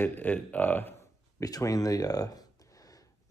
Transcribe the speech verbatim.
It, it uh, between the uh,